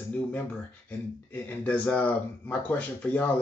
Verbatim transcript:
a new member. And and does um my question for y'all